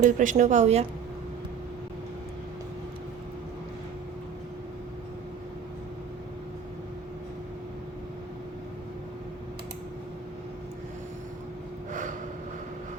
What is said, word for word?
पुढील प्रश्न पाहूया.